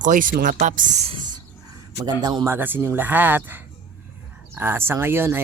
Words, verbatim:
Kois mga paps, magandang umaga sa inyong lahat. uh, Sa ngayon ay